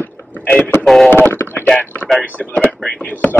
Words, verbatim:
A before, again, very similar referees, so